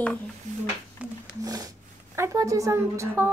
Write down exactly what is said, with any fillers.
I put this on top.